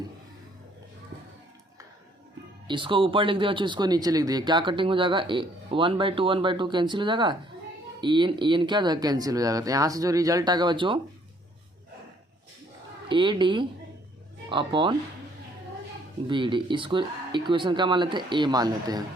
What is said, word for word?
इसको ऊपर लिख दिया, इसको नीचे लिख दिया, क्या कटिंग हो जाएगा, one by two one by two cancel हो जाएगा, ई एन ई एन क्या हो जाएगा, कैंसिल हो जाएगा। तो यहाँ से जो रिजल्ट आएगा बच्चों A D upon B D, इसको इक्वेशन क्या मान लेते हैं, ए मान लेते हैं।